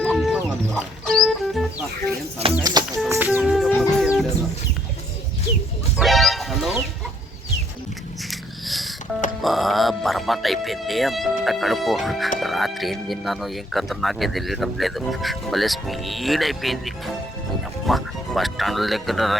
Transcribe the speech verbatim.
Hello బర్బాట్ అయిపోయింది అంత కడుపు. రాత్రి ఏం తిన్నానో ఏం కథ నాకే తెలియడం లేదు. భలే స్పీడ్ అయిపోయింది. అమ్మ బస్ స్టాండ్ దగ్గర